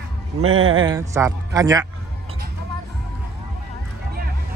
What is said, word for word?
Me saat hanya